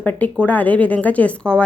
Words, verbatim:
పట్టి కూడా అదే విధంగా చేసుకోవాలి.